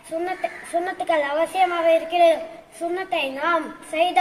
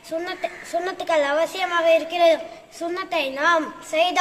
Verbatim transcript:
சுன்னத்துக்கு அவசியமாக இருக்கிறது. சுன்னத்தை நாம் செய்த